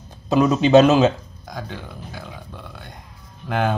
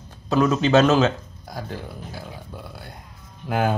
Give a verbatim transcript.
penduduk di Bandung nggak? Aduh, enggak lah, boy. Nah,